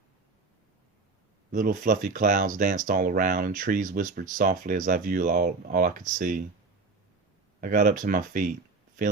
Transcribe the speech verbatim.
Little fluffy clouds danced all around, and trees whispered softly as I viewed all, all I could see. I got up to my feet.